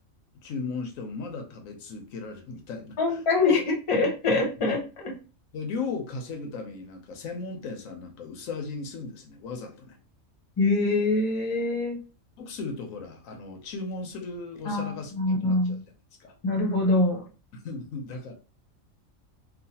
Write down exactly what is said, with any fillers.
注文してもまだ食べ続けられるみたいな。本当に。で量を稼ぐためになんか専門店さんなんか薄味にするんですね、わざとね。へえ。よくするとほら、あの注文するお皿あが少なくなっちゃうじゃないですか。なるほど。だから